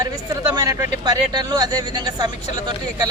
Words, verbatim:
విస్తృతమైనటువంటి పర్యటనలు అదే విధంగా సమీక్షలతోటి